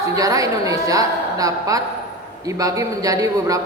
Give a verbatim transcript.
Sejarah Indonesia dapat dibagi menjadi beberapa